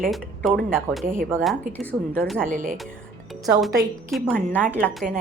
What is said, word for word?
Plate तोडून दाखवते. हे बघा किती सुंदर झालेले आहे. चव तर इतकी भन्नाट लागते ना.